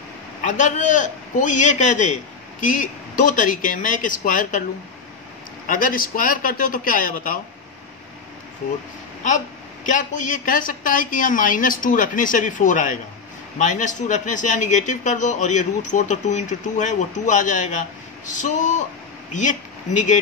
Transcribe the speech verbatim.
अगर कोई ये कह दे कि दो तरीके हैं, मैं एक स्क्वायर कर लूँ, अगर स्क्वायर करते हो तो क्या आया बताओ, फोर। अब क्या कोई ये कह सकता है कि यहाँ माइनस टू रखने से भी फोर आएगा? माइनस टू रखने से यहाँ निगेटिव कर दो और ये रूट फोर तो टू इंटू टू है, वो टू आ जाएगा। सो so, ये निगेटिव